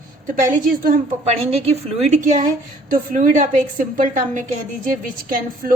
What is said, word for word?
तो पहली चीज तो हम पढ़ेंगे कि फ्लूइड क्या है। तो फ्लूइड आप एक सिंपल टर्म में कह दीजिए विच कैन फ्लो